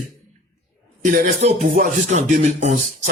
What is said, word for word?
Il est resté au pouvoir jusqu'en deux mille onze.